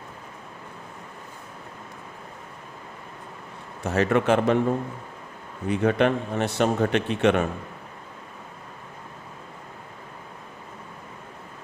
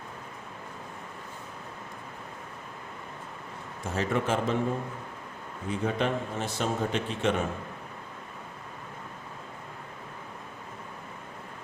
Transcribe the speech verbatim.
તો હાઇડ્રોકાર્બનનું વિઘટન અને સમઘટકીકરણ